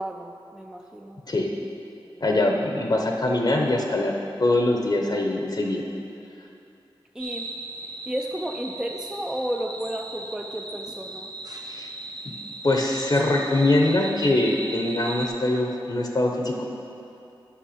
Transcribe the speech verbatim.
Hago, me imagino. Sí, allá vas a caminar y a escalar todos los días ahí seguido. ¿Y, y es como intenso o lo puede hacer cualquier persona? Pues se recomienda que tenga un estadio, un estado físico